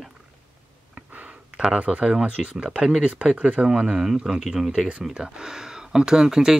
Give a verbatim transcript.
달아서 사용할 수 있습니다. 팔 밀리미터 스파이크를 사용하는 그런 기종이 되겠습니다. 아무튼 굉장히